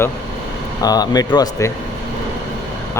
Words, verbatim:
metro असते